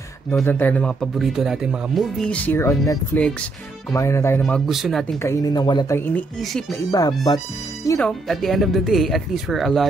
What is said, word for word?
Noodan tayo ng mga paborito natin mga movies here on Netflix. Kumain na tayo ng mga gusto nating kainin na wala tayong iniisip na iba. But, you know, at the end of the day, at least we're alive.